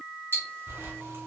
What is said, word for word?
(no speech)